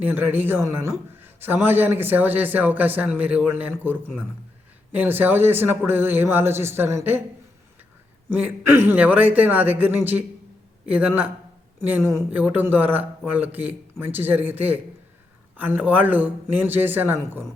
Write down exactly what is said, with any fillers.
నేను రెడీగా ఉన్నాను. సమాజానికి సేవ చేసే అవకాశాన్ని మీరు ఇవ్వండి అని కోరుకున్నాను. నేను సేవ చేసినప్పుడు ఏం ఆలోచిస్తానంటే, మీ ఎవరైతే నా దగ్గర నుంచి ఏదన్నా నేను ఇవ్వటం ద్వారా వాళ్ళకి మంచి జరిగితే అండ్ వాళ్ళు నేను చేశాను అనుకోను.